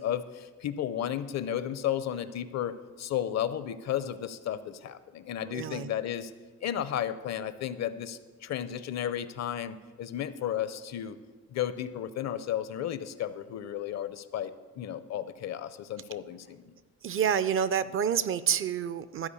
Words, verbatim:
of people wanting to know themselves on a deeper soul level because of the stuff that's happening. And I do think Really? that is in a higher plan. I think that this transitionary time is meant for us to go deeper within ourselves and really discover who we really are despite, you know, all the chaos that's unfolding seemingly. Yeah, you know, that brings me to my